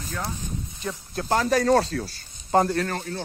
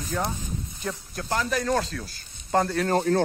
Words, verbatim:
Ja, që që panda i northi jush, panda i northi.